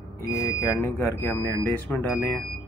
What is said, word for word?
ये कैंडिंग करके हमने अंडे इसमें डाले हैं।